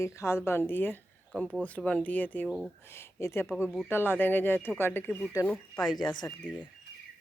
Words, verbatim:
ਖਾਦ ਬਣਦੀ ਹੈ, ਕੰਪੋਸਟ ਬਣਦੀ ਹੈ, ਤੇ ਉਹ ਇੱਥੇ ਆਪਾਂ ਕੋਈ ਬੂਟਾ ਲਾ ਦਿਆਂਗੇ ਜਾਂ ਇੱਥੋਂ ਕੱਢ ਕੇ ਬੂਟਿਆਂ ਨੂੰ ਪਾਈ ਜਾ ਸਕਦੀ ਹੈ।